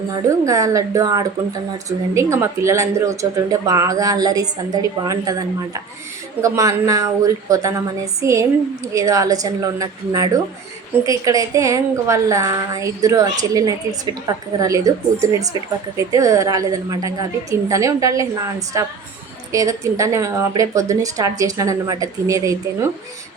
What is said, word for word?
ఉన్నాడు. ఇంకా లడ్డు ఆడుకుంటున్నాడు చూడండి. ఇంకా మా పిల్లలందరూ చోటు ఉంటే బాగా అల్లరి సందడి బాగుంటుంది అనమాట. ఇంకా మా అన్న ఊరికి పోతానమనేసి ఏదో ఆలోచనలో ఉన్నట్టున్నాడు. ఇంకా ఇక్కడైతే ఇంకా వాళ్ళ ఇద్దరు చెల్లిని అయితే ఇడిచిపెట్టి పక్కకు రాలేదు, కూతురు ఇడిచిపెట్టి పక్కకు అయితే రాలేదనమాట. ఇంకా అవి తింటానే ఉంటాడులే నాన్ స్టాప్, ఏదో తింటానే. అప్పుడే పొద్దున్నే స్టార్ట్ చేసినాడు అనమాట తినేదైతేను.